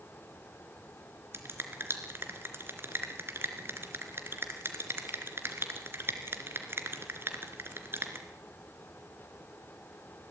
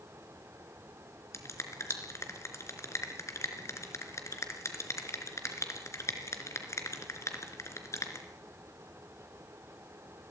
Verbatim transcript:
(no speech)